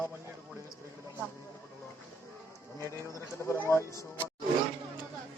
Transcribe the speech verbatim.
മഞ്ഞയുടെ കൂടെ സ്ത്രീകളുടെ മഞ്ഞയുടെ ഫലമായി